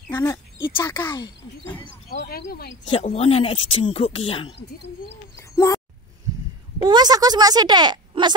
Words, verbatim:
ngana icakai. Ya Allah nenek dijengguk ki yang. Wes aku semak sithik. Mas